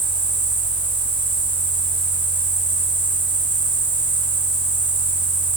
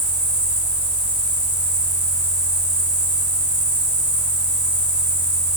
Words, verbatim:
(no speech)